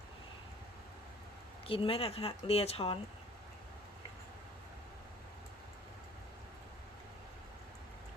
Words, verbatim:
กินไหมล่ะคะเลียช้อน